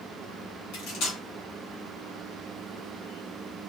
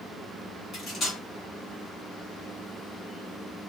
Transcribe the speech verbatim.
(no speech)